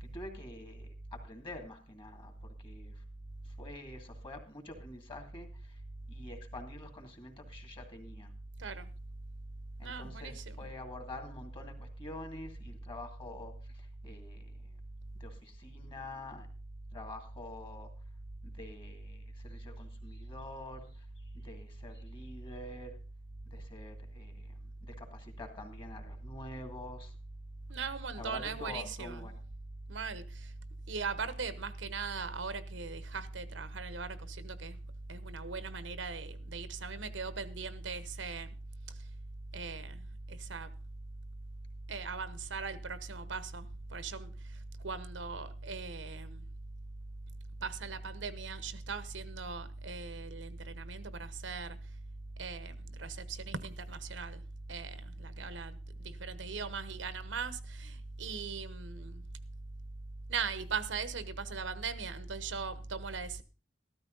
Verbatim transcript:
que tuve que aprender más que nada, porque fue eso, fue mucho aprendizaje y expandir los conocimientos que yo ya tenía. Claro. Entonces ah, fue abordar un montón de cuestiones y el trabajo eh, de oficina, trabajo de servicio al consumidor, de ser líder, de ser eh, de capacitar también a los nuevos. No, es un montón, es buenísimo. Bueno. Mal. Y aparte, más que nada, ahora que dejaste de trabajar en el barco, siento que es, es una buena manera de, de irse. A mí me quedó pendiente ese eh, esa eh, avanzar al próximo paso. Por eso cuando eh, pasa la pandemia, yo estaba haciendo eh, el entrenamiento para ser eh, recepcionista internacional, eh, la que habla diferentes idiomas y gana más. Y nada, y pasa eso y que pasa la pandemia. Entonces yo tomo la decisión